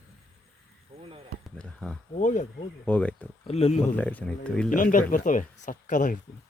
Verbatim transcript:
ಹೋಗಾಯ್ತು ಅಲ್ಲೆಲ್ಲ ಬರ್ತವೆ ಸಕ್ಕದಾಗಿರ್ತದೆ.